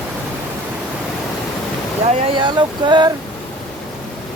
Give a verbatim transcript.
या या या लवकर.